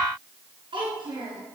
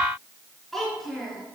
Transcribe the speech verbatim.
Enter.